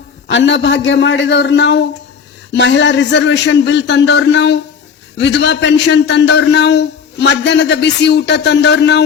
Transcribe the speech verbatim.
ಅನ್ನಭಾಗ್ಯ ಮಾಡಿದವ್ರು ನಾವು, ಮಹಿಳಾ ರಿಸರ್ವೇಶನ್ ಬಿಲ್ ತಂದವ್ರು ನಾವು, ವಿಧವಾ ಪೆನ್ಷನ್ ತಂದವ್ರು ನಾವು, ಮಧ್ಯಾಹ್ನದ ಬಿಸಿ ಊಟ ತಂದವ್ರು ನಾವು.